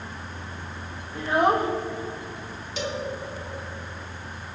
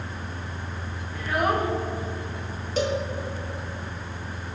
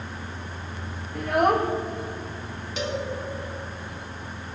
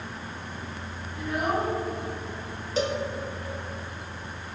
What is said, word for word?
Hello?